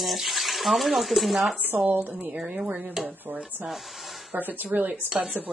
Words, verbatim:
Almond milk is not sold in the area where you live, or it's not, or if it's really expensive